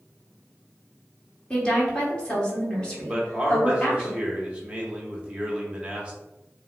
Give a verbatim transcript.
They dined by themselves in the nursery, But our but were business actually here is mainly with the early monastic